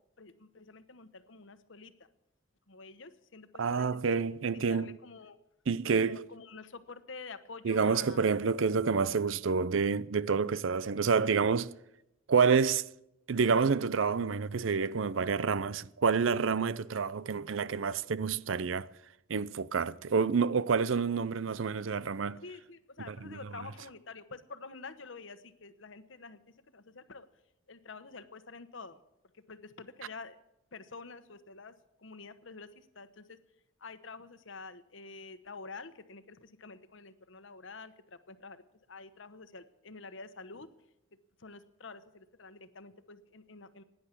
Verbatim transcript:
precisamente montar como una escuelita, como ellos, siendo pues Ah, ok, grandes, entiendo. brindarle como, Y como, que, como un soporte de apoyo digamos que, por a... ejemplo, ¿qué es lo que más te gustó de, de todo lo que estás haciendo? O sea, digamos, ¿cuál es, digamos, en tu trabajo, me imagino que se divide como en varias ramas, ¿cuál es la rama de tu trabajo que, en la que más te gustaría enfocarte? O, no- o cuáles son los nombres más o menos de la rama, Sí, sí, o de sea, las pues ramas digo, trabajo laborales? comunitario, pues por lo general yo lo veía así, que la gente, la gente dice que trabajo social, pero el trabajo social puede estar en todo, porque pues después de que haya personas o esté la comunidad, por decirlo así, está, entonces hay trabajo social eh, laboral, que tiene que ver específicamente con el entorno laboral, que tra pueden trabajar, pues, hay trabajo social en el área de salud, que son los trabajadores sociales que trabajan directamente pues en, en, en